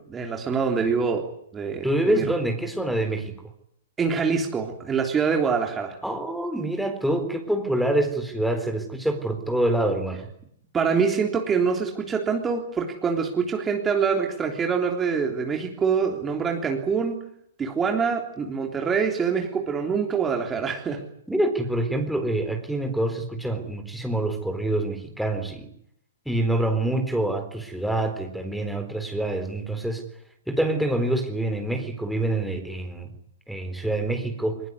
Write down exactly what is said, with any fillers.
en la zona donde vivo ¿Tú de, de mi vives dónde? ¿En qué zona de México? En Jalisco, en la ciudad de Guadalajara. Oh, mira tú, qué popular es tu ciudad, se le escucha por todo el lado, hermano. Para mí siento que no se escucha tanto porque cuando escucho gente hablar, extranjera hablar de, de México, nombran Cancún, Tijuana, Monterrey, Ciudad de México, pero nunca Guadalajara. Mira que, por ejemplo, eh, aquí en Ecuador se escuchan muchísimo los corridos mexicanos y, y nombran mucho a tu ciudad y también a otras ciudades, ¿no? Entonces, yo también tengo amigos que viven en México, viven en, en, en Ciudad de México